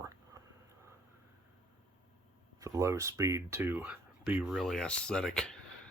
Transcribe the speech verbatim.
the low speed to be really aesthetic.